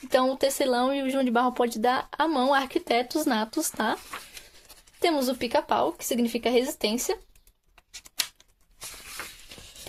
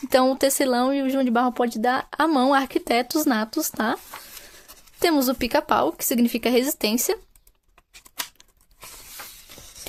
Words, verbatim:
Então, o Tecelão e o João de Barro pode dar a mão a arquitetos natos, tá? Temos o Pica-Pau, que significa resistência.